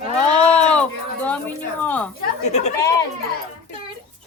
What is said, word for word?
Wow! Dami niyo ah. ten.